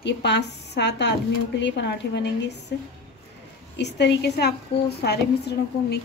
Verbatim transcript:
ये पाँच सात आदमियों के लिए पराठे बनेंगे इससे। इस तरीके से आपको सारे मिश्रणों को मिक्स